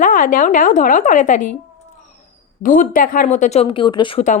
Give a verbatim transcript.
লা নাও নাও ধরাও তাড়াতাড়ি। ভূত দেখার মতো চমকে উঠল সুতাম